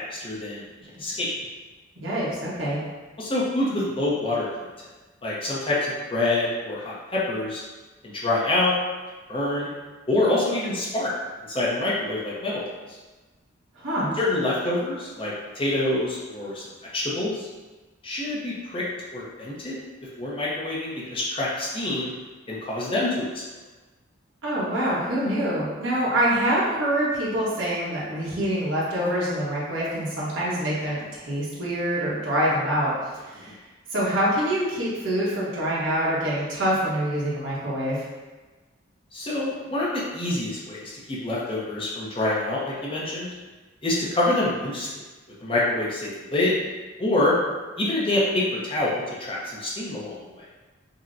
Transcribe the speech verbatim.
faster than it can escape. Yikes. Okay. Also, foods with low water content, like some types of bread or hot peppers, can dry out, burn, or also even spark inside the microwave like metal does. Huh. Certain leftovers, like potatoes or some vegetables, should be pricked or vented before microwaving because trapped steam can cause them to explode. Oh, wow. Who knew? Now, I have heard people saying that reheating leftovers in the microwave can sometimes make them taste weird or dry them out. So, how can you keep food from drying out or getting tough when you're using the microwave? So, one of the easiest ways to keep leftovers from drying out, like you mentioned, is to cover them loosely with a microwave safe lid or even a damp paper towel to trap some steam along the way.